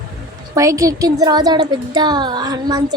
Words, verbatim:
పైకి ఎక్కిన తర్వాత ఆడ పెద్ద హనుమాన్